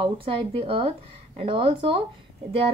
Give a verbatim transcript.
outside the earth, and also they are